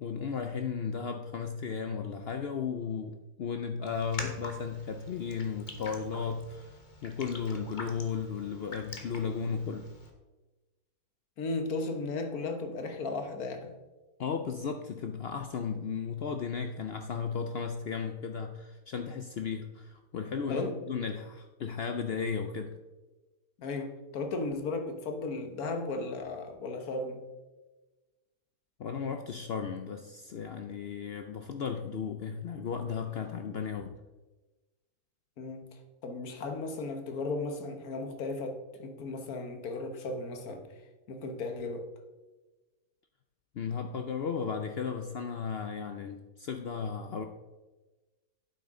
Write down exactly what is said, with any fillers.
ونقوم رايحين دهب خمس أيام ولا حاجة و... ونبقى بقى سانت كاترين والطويلات وكله والبلو هول والبلو لاجون وكله. امم تقصد ان هي كلها بتبقى رحلة واحدة يعني؟ اه بالظبط، تبقى أحسن وتقعد هناك، يعني أحسن حاجة تقعد خمس أيام وكده عشان تحس بيها. والحلو هناك طب برضه إن الح... الحياة بدائية وكده. ايوه، طب انت بالنسبة لك بتفضل دهب ولا ولا شرم؟ وأنا ما رحتش الشرم، بس يعني بفضل الهدوء، يعني أجواء دهب كانت عجباني أوي. مم. طب مش حابب مثلا انك تجرب مثلا حاجة مختلفة؟ ممكن مثلا تجرب شرم مثلا، ممكن تعجبك. أمم، هبقى أجربها بعد كده، بس أنا يعني الصيف ده